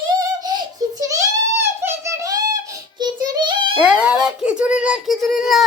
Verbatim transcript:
খিচুড়ি খিচুড়ি খিচুড়ি না খিচুড়ি না